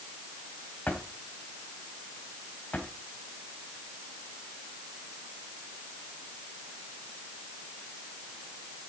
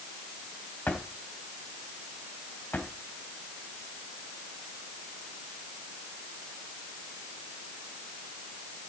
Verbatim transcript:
(no speech)